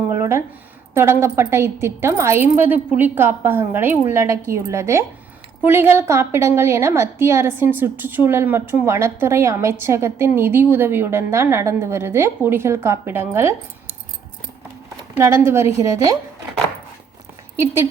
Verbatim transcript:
உங்களுடன் தொடங்கப்பட்ட இத்திட்டம் ஐம்பது புலி காப்பகங்களை உள்ளடக்கியுள்ளது. புலிகள் காப்பிடங்கள் என மத்திய அரசின் சுற்றுச்சூழல் மற்றும் வனத்துறை அமைச்சகத்தின் நிதி உதவியுடன் தான் நடந்து வருது. புலிகள் காப்பிடங்கள் நடந்து வருகிறது. இத்திட்டம்